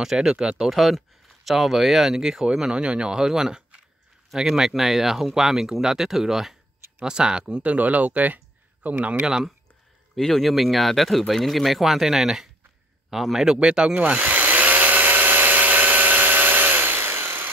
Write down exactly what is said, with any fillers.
nó sẽ được uh, tốt hơn so với uh, những cái khối mà nó nhỏ nhỏ hơn các bạn ạ. Đây, cái mạch này uh, hôm qua mình cũng đã test thử rồi, nó xả cũng tương đối là ok, không nóng cho lắm. Ví dụ như mình uh, test thử với những cái máy khoan thế này này. Đó, máy đục bê tông các bạn.